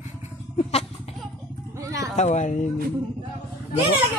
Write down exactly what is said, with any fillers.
Tawa ini.